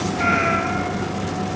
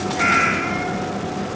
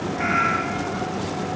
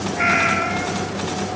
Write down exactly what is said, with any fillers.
(no speech)